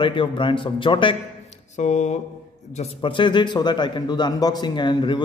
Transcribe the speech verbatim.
variety of brands of Jotech. So just purchase it so that I can do the unboxing and review